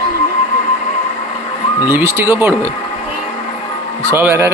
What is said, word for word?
লিপস্টিকও পড়বে সব একা